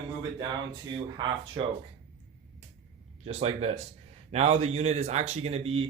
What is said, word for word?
Move it down to half choke, just like this. Now the unit is actually going to be